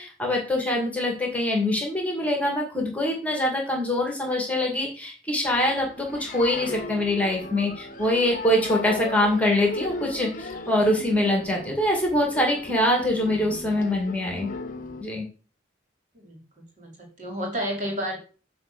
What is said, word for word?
अब तो शायद मुझे लगता है कहीं एडमिशन भी नहीं मिलेगा। मैं खुद को ही इतना ज़्यादा कमज़ोर समझने लगी कि शायद अब तो कुछ हो ही नहीं सकता मेरी लाइफ़ में। वही एक कोई छोटा-सा काम कर लेती हूँ कुछ और उसी में लग जाती हूँ। तो ऐसे बहुत सारे ख़्याल थे जो मेरे उस समय मन में आए। जी। बिल्कुल, समझ सकती हूँ, होता है कई बार